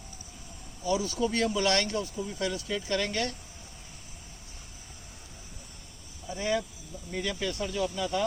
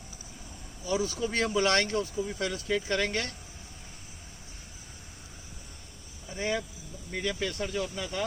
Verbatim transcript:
और उसको भी हम बुलाएंगे, उसको भी फेलिसिटेट करेंगे। अरे मीडियम पेसर जो अपना था